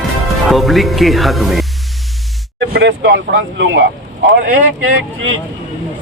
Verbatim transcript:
public के हक में प्रेस कॉन्फ्रेंस लूंगा और एक एक चीज